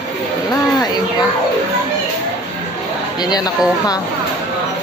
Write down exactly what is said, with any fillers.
Wala, iba. Yan yan nakuha.